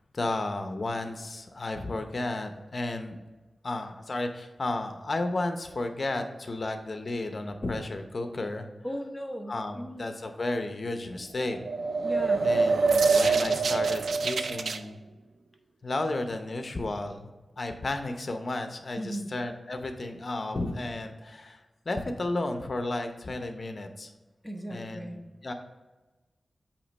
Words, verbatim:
The once I forget and uh sorry, uh I once forget to lock the lid on a pressure cooker. Um, Mhm. that's a very huge mistake. And when I started hissing louder than usual, I panicked so much I just Mhm. turned everything off and left it alone for like twenty minutes. Exactly. And yeah,